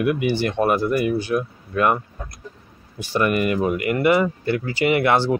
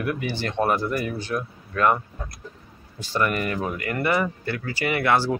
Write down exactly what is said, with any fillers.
benzin holatida уже bu ham ustranение bo'ldi. Endi переключение gaziga